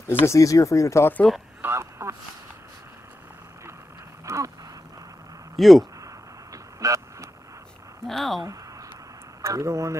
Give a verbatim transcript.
Is this easier for you to talk through? You. No. You're the one that